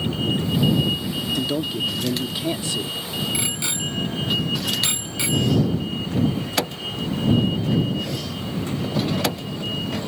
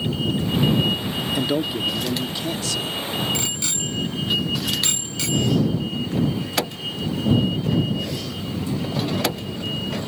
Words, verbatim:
Then don't give them, then you can't see.